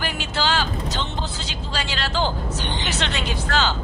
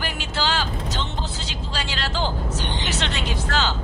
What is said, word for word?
오백 미터 앞 정보 수집 구간이라도 설설댕깁사.